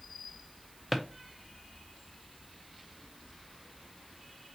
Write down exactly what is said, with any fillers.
(no speech)